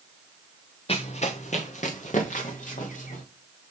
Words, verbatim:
(no speech)